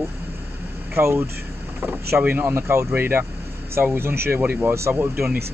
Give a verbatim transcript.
code showing on the code reader, so I was unsure what it was. So what we've done is